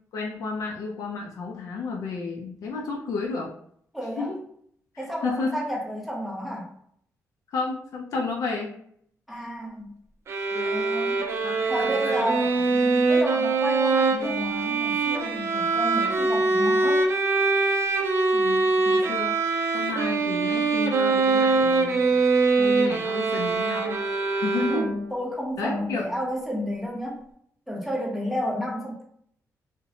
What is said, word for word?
Quen qua mạng, yêu qua mạng sáu tháng mà về thế mà chốt cưới được. Thế á? Thế xong nó không sang Nhật với chồng nó hả? Không, xong chồng nó về. À, hồi bây giờ bây giờ nó quay qua bạn nhiều mà ngày xưa thì phải quen mấy khi gặp nhau. Ngày xưa không ai thì Messenger với lại audition với nhau. Tôi không Đấy, phải kiểu cái audition đấy đâu nhá, kiểu chơi được đấy level năm xong